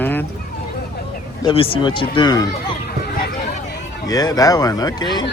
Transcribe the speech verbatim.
Man, let me see what you're doing. Yeah, that one. Okay.